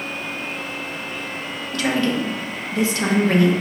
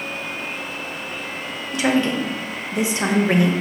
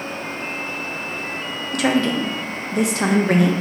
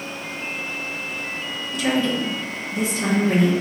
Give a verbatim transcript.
Try again, this time bringing